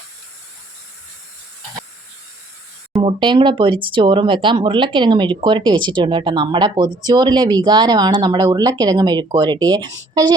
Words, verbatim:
മുട്ടയും കൂടെ പൊരിച്ച് ചോറും വെക്കാം. ഉരുളക്കിഴങ്ങ് മെഴുക്കുവരട്ടി വെച്ചിട്ടുണ്ട് കേട്ടോ. നമ്മുടെ പൊതിച്ചോറിലെ വികാരമാണ് നമ്മുടെ ഉരുളക്കിഴങ്ങ് മെഴുക്കുവരട്ടിയെ. പക്ഷേ